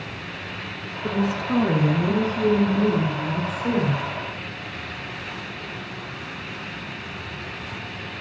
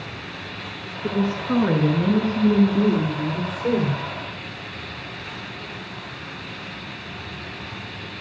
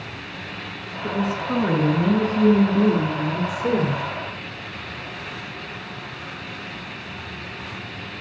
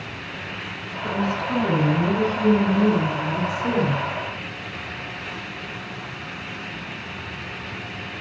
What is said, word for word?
It was probably the longest running movie I've ever seen.